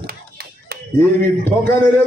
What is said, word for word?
Ibi toka